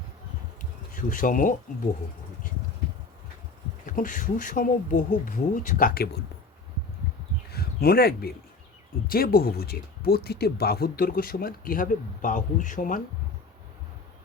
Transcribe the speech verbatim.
সুষম বহুভুজ। এখন সুষম বহুভুজ কাকে বলবো? মনে রাখবেন, যে বহুভুজের প্রতিটি বাহুর দৈর্ঘ্য সমান, কী হবে? বাহু সমান